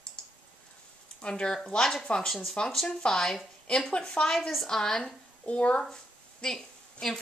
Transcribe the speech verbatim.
Under logic functions, function five, input five is on or the